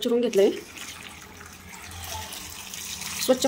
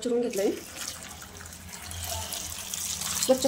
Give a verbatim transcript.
चिरून घेतलंय. स्वच्छ